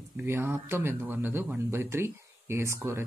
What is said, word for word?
വ്യാപ്തം എന്ന് പറഞ്ഞത് one by three A square.